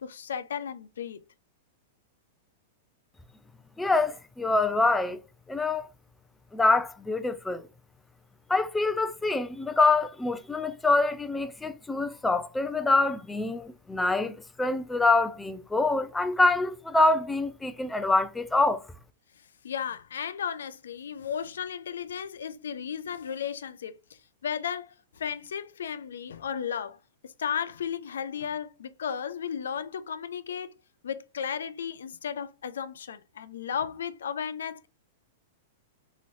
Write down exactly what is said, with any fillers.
to settle and breathe. Yes, you are right. You know, that's beautiful. I feel the same because emotional maturity makes you choose softer without being naive, strength without being cold, and kindness without being taken advantage of. Yeah, and honestly, emotional intelligence is the reason relationship, whether friendship, family, or love, start feeling healthier because we learn to communicate with clarity instead of assumption and love with awareness.